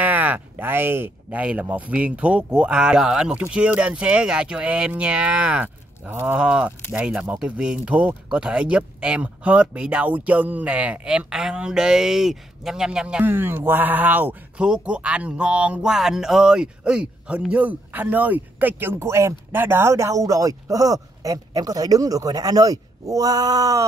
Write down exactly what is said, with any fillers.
À, đây, đây là một viên thuốc của anh. Chờ anh một chút xíu để anh xé ra cho em nha. Đó, đây là một cái viên thuốc có thể giúp em hết bị đau chân nè. Em ăn đi. Nhâm nhâm nhâm nhâm. Wow, thuốc của anh ngon quá anh ơi. Ý, hình như anh ơi, cái chân của em đã đỡ đau rồi. Em, em có thể đứng được rồi nè anh ơi. Wow.